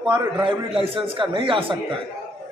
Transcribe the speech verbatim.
पर driving licence का नहीं आ सकता है।